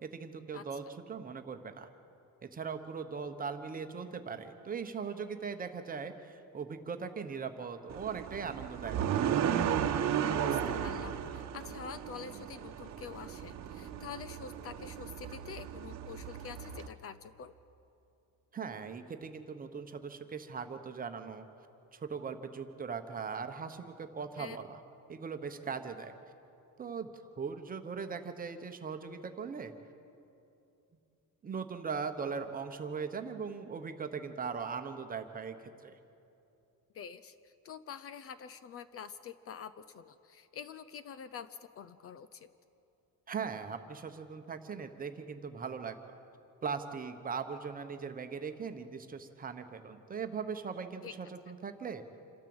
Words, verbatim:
এতে কিন্তু কেউ দল আচ্ছা। ছোট মনে করবে না। এছাড়াও পুরো দল তাল মিলিয়ে চলতে পারে। তো এই সহযোগিতায় দেখা যায় অভিজ্ঞতাকে নিরাপদ ও অনেকটাই আনন্দদায়ক করে তোলে। বুঝতে পারলাম। আচ্ছা, দলে যদি নতুন কেউ আসে, তাহলে স্বস তাকে স্বস্তি দিতে কোনো কৌশল কি আছে যেটা কার্যকর? হ্যাঁ, এই ক্ষেত্রে কিন্তু নতুন সদস্যকে স্বাগত জানানো, ছোট গল্পে যুক্ত রাখা আর হাসিমুখে কথা হ্যাঁ। বলা এগুলো বেশ কাজে দেয়। তো ধৈর্য ধরে দেখা যায় যে সহযোগিতা করলে নতুনরা দলের অংশ হয়ে যান এবং অভিজ্ঞতা কিন্তু আরো আনন্দদায়ক হয় এই ক্ষেত্রে। বেশ। তো পাহাড়ে হাঁটার সময় প্লাস্টিক বা আবর্জনা এগুলো কিভাবে ব্যবস্থাপনা করা উচিত? হ্যাঁ, আপনি সচেতন থাকছেন এটা দেখে কিন্তু ভালো লাগবে। প্লাস্টিক বা আবর্জনা নিজের ব্যাগে রেখে নির্দিষ্ট স্থানে ফেলুন। তো এভাবে সবাই কিন্তু ঠিক আছে। সচেতন থাকলে